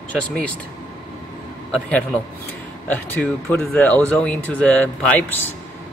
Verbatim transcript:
just missed. I mean, I don't know, uh, to put the ozone into the pipes